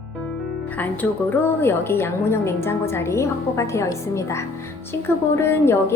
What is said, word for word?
안쪽으로 여기 양문형 냉장고 자리 확보가 되어 있습니다. 싱크볼은 여기